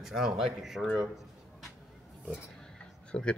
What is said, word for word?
I don't like it for real, but some people